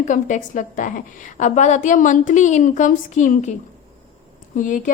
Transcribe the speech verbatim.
Income tax लगता है। अब बात आती है मंथली इनकम स्कीम की। ये क्या